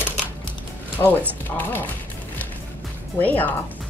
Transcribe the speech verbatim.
Oh, it's off. Way off.